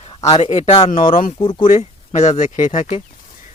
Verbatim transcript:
আর এটা নরম কুরকুরে মেজাজে খেয়ে থাকে।